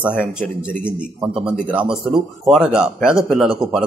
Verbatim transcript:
సహాయం చేయడం జరిగింది. కొంతమంది గ్రామస్తులు కోరగా పేద పిల్లలకు